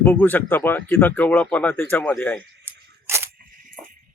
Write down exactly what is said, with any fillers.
बघू शकता पहा किती कवळापणा त्याच्यामध्ये आहे.